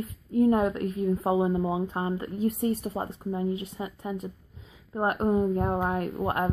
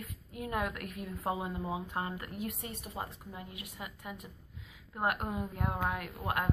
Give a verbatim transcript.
you know that if you've been following them a long time, that you see stuff like this come down, you just tend to be like, oh yeah, alright, whatever.